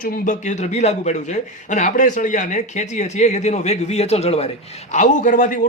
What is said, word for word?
ચુંબકીય ક્ષેત્ર બી લાગુ પડ્યું છે અને આપણે સળિયાને ખેંચીએ છીએ જેથી એનો વેગ વી અચલ જળવાય રહે. આવું કરવાથી